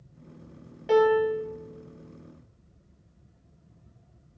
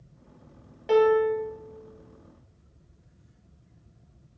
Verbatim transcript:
(no speech)